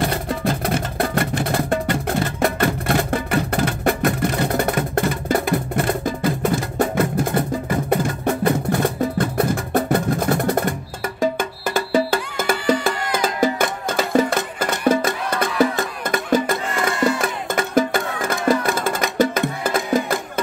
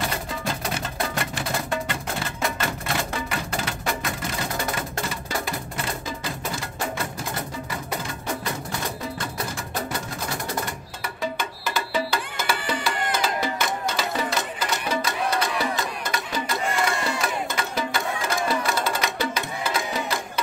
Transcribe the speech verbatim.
(no speech)